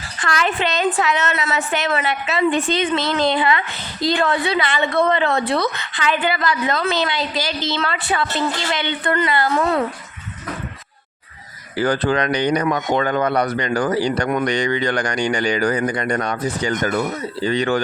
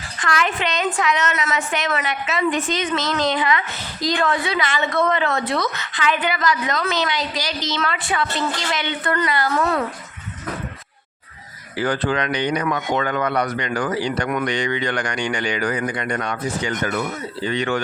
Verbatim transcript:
Hi friends, hello, నమస్తే, vanakkam. This is మీ నేహ. ఈరోజు నాలుగవ రోజు హైదరాబాద్లో మేమైతే డీమార్ట్ షాపింగ్కి వెళ్తున్నాము. ఇగో చూడండి, ఈయన మా కోడలు వాళ్ళ హస్బెండ్. ఇంతకుముందు ఏ వీడియోలో కానీ ఈయన లేడు, ఎందుకంటే నా ఆఫీస్కి వెళ్తాడు. ఈరోజు